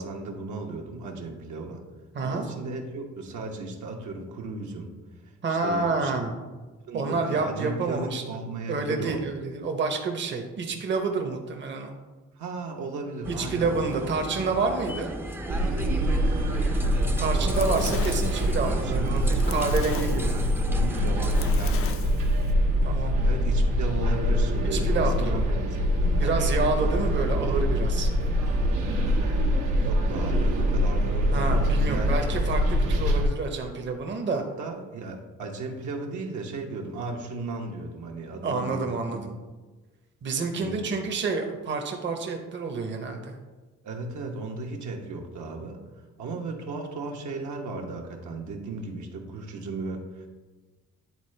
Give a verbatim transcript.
Bazen de bunu alıyordum, Acem pilavı. Onun Aha. içinde et yoktu. Sadece işte atıyorum kuru üzüm, işte Ha. Onlar fındık. Ya yap Acem pilav yapamamışlar. Öyle olmayabilir değil, o. öyle değil. O başka bir şey. İç pilavıdır muhtemelen o. Ha, olabilir. İç Aynen pilavında olabilir. tarçında var mıydı? Tarçında varsa kesin iç pilavdır. Yani hafif kahverengi gibi. Tamam. Evet, iç pilav olabilir İç şimdi. pilav Sana türü. benziyor. Biraz yağlı değil mi? Böyle ağır biraz. Yok abi, o kadar da Ha, değil. bilmiyorum. Yani Belki farklı bir tür olabilir Acem pilavının da. hatta ya Acem pilavı değil de şey diyordum abi, şundan diyordum, hani adını Anladım, unuttum. anladım. Bizimkinde çünkü şey parça parça etler oluyor genelde. Evet evet, onda hiç et yoktu abi. Ama böyle tuhaf tuhaf şeyler vardı hakikaten. Dediğim gibi işte kuş üzümü,